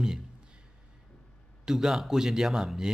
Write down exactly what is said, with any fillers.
မြင်သူကကိုကျင်တရားမှာမြင်